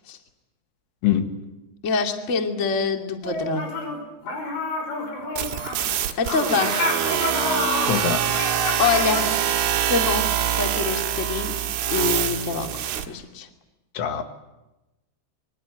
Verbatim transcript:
Hum. Eu acho que depende da- do padrão. Então vá. Então tá. Olha, foi bom fazer este bocadinho e até logo. Beijinhos. Tchau.